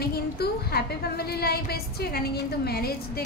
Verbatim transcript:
কিন্তু happy family life এসছে, এখানে কিন্তু ম্যারেজ